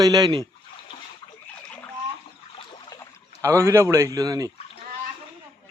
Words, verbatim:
লাইনি আগর ফিরা বুড়াইছিল জানি